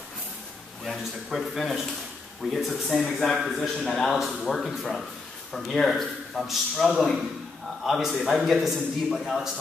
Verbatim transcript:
Again, just a quick finish. We get to the same exact position that Alex was working from. From here, if I'm struggling, uh, obviously if I can get this in deep like Alex